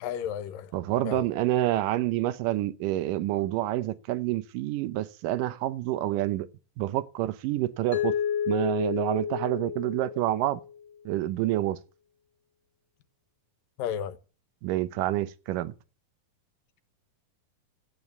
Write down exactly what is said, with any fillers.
ايوه ايوه ايوه ففرضا فاهم. انا عندي مثلا آه، موضوع عايز اتكلم فيه، بس انا حافظه او يعني ب- بفكر فيه بالطريقه الخاطئه، ما لو عملتها حاجه زي كده دلوقتي مع بعض آه، الدنيا باظت. ايوه أيوة. ما ينفعناش الكلام ده.